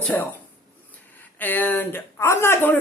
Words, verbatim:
tell. And I'm not going to